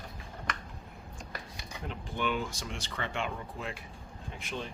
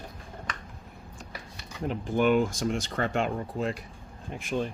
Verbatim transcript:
I'm going to blow some of this crap out real quick, actually.